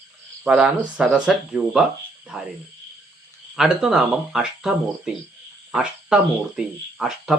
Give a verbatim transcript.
അപ്പം അതാണ് സദസത് രൂപധാരിണി. അടുത്ത നാമം അഷ്ടമൂർത്തി. അഷ്ടമൂർത്തി, അഷ്ട